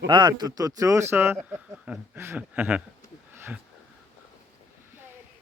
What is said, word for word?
А, то, то цю що?